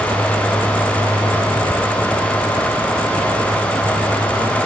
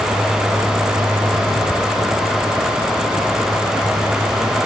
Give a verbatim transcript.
(no speech)